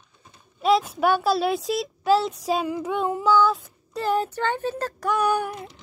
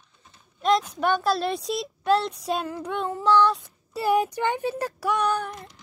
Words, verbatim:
Let's buckle our seatbelts and broom off. Let's drive in the car.